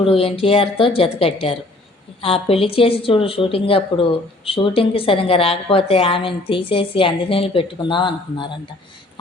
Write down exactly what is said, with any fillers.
ఇప్పుడు ఎన్టీఆర్తో జత కట్టారు. ఆ పెళ్లి చేసి చూడు షూటింగ్ అప్పుడు షూటింగ్కి సరిగ్గా రాకపోతే ఆమెను తీసేసి అంజనీలు పెట్టుకుందాం అనుకున్నారంట.